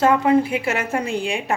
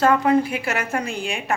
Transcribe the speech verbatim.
तर आपण हे करायचं नाही आहे.